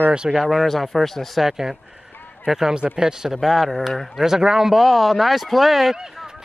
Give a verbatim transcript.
First, we got runners on first and second. Here comes the pitch to the batter. There's a ground ball. Nice play.